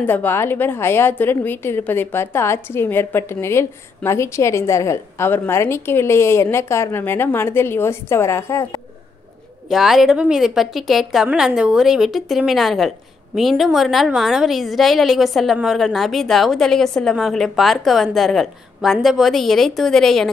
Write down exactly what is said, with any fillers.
அந்த வாலிபர் ஹயாத்துடன் வீட்டில் இருப்பதை பார்த்து ஆச்சரியம் ஏற்பட்ட நிலையில் மகிழ்ச்சி அடைந்தார்கள். அவர் மரணிக்கவில்லையே, என்ன காரணம் என மனதில் யோசித்தவராக யாரிடமும் இதை பற்றி கேட்காமல் அந்த ஊரை விட்டு திரும்பினார்கள். மீண்டும் ஒரு நாள் வானவர் இஸ்ராயில் அலைஹிஸ்ஸலாம் அவர்கள் நபி தாவூத் அலைஹிஸ்ஸலாம் அவர்களை பார்க்க வந்தார்கள். வந்தபோது, இறை தூதரே, எனக்கு